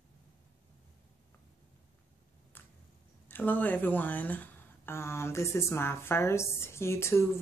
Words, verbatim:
Hello everyone, um, this is my first YouTube